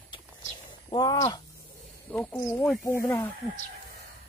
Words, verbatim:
Wah, loko oi pong na ako.